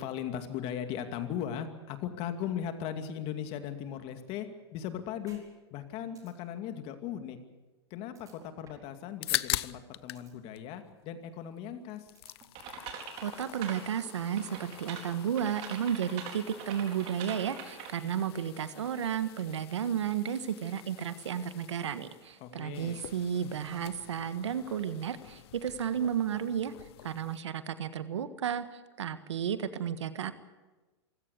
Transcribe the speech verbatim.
Valintas budaya di Atambua, aku kagum melihat tradisi Indonesia dan Timor Leste bisa berpadu, bahkan makanannya juga unik. Kenapa kota perbatasan bisa jadi tempat pertemuan budaya dan ekonomi yang khas? Kota perbatasan seperti Atambua emang jadi titik temu budaya ya, karena mobilitas orang, perdagangan, dan sejarah interaksi antar negara nih. Oke. Tradisi, bahasa, dan kuliner itu saling memengaruhi ya, karena masyarakatnya terbuka, tapi tetap menjaga